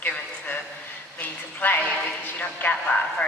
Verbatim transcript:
given to me to play, because you don't get that very